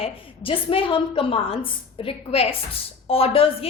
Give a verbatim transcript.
जिसमें हम commands, requests, orders ये